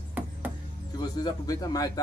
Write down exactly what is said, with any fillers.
que vocês aproveitam mais, tá?